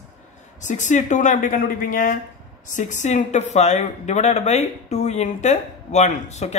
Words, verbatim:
sixty-two னா எப்படி கண்டுபிடிப்பீங்க? six into five divided by two into one. So